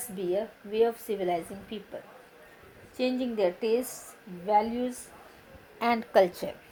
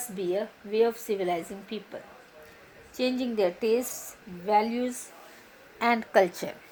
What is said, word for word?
be a way of civilizing people, changing their tastes, values, and culture.